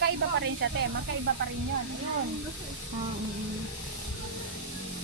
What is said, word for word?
Magkaiba pa rin siya, te. Magkaiba pa rin yun. Ayun.